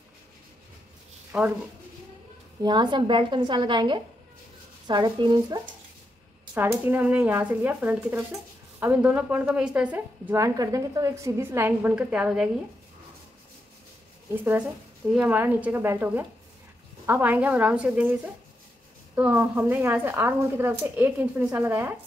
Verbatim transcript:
और यहाँ से हम बेल्ट का निशान लगाएंगे साढ़े तीन इंच पर। साढ़े तीन हमने यहाँ से लिया फ्रंट की तरफ से। अब इन दोनों पॉइंट को हम इस तरह से ज्वाइन कर देंगे तो एक सीधी सी लाइन बनकर तैयार हो जाएगी ये इस तरह से। तो ये हमारा नीचे का बेल्ट हो गया। अब आएंगे हम राउंड शेप देंगे इसे। तो हमने यहाँ से आर्म होल की तरफ से एक इंच पर निशान लगाया है